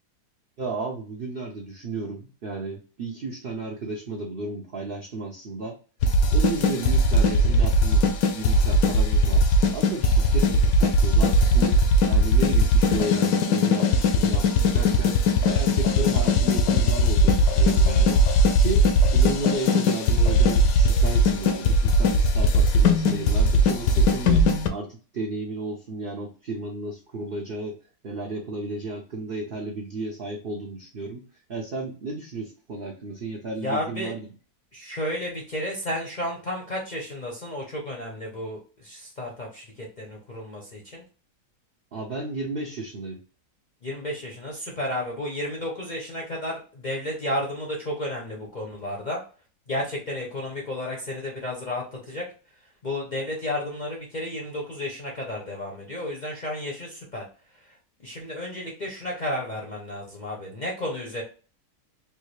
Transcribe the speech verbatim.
Ya abi bugünlerde düşünüyorum. Yani bir iki üç tane arkadaşıma da bu durumu paylaştım aslında. Elimizde bir miktar yatırım yaptığımız bir miktar paramız var. Aslında bir şirket mi kursak diyorlar. Bu yani ne bileyim işte öğrenmek, onu yapmak, bunu yapmak derken bayağı sektöre hakim yatırımlar oldu yani. Ki bunların da en çok yardım olacağını şikayet ediyorlar. Bütün tane startup firmasıyla yıllardır çalışıyorsun ve artık deneyimin olsun yani o firmanın nasıl kurulacağı, neler yapılabileceği hakkında yeterli bilgiye sahip olduğunu düşünüyorum. Yani sen ne düşünüyorsun bu konu hakkında? Senin yeterli Ya bilgin bir vardır. şöyle bir kere sen şu an tam kaç yaşındasın? O çok önemli bu startup şirketlerinin kurulması için. Aa, ben yirmi beş yaşındayım. yirmi beş yaşına süper abi. Bu yirmi dokuz yaşına kadar devlet yardımı da çok önemli bu konularda. Gerçekten ekonomik olarak seni de biraz rahatlatacak. Bu devlet yardımları bir kere yirmi dokuz yaşına kadar devam ediyor. O yüzden şu an yaşı süper. Şimdi öncelikle şuna karar vermen lazım abi. Ne konu üzerine?